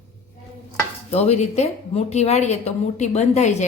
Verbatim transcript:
તો આવી રીતે મુઠ્ઠી વાળીએ તો મુઠ્ઠી બંધાઈ જાય.